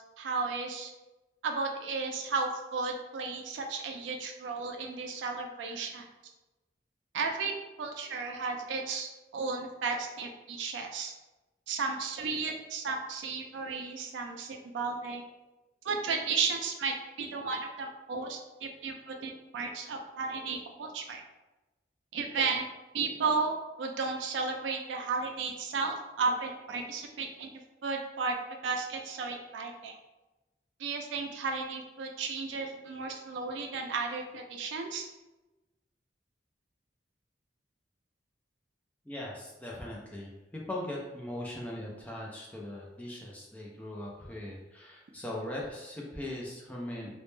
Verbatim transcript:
how is about is how food plays such a huge role in these celebrations. Every culture has its own festive dishes. Some sweet, some savory, some symbolic. Food traditions might be the one of the most deeply rooted parts of holiday culture. Even people who don't celebrate the holiday itself often participate in the food part because it's so inviting. Do you think holiday food changes more slowly than other traditions? Yes, definitely. People get emotionally attached to the dishes they grew up with, so recipes remain